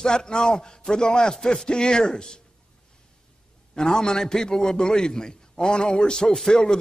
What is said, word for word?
that now for the last fifty years. And how many people will believe me? Oh no, we're so filled with